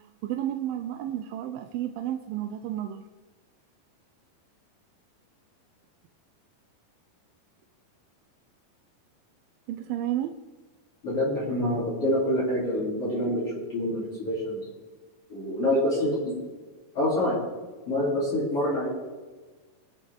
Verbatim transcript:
وكده نضمن بقى ان الحوار بقى فيه بالانس بين وجهات النظر. انت سامعني؟ بجد احنا غطينا كل حاجه، البادي لانجوج والتون والاكسبريشنز، وناقص بس اه سامعك، ناقص بس نتمرن عليه.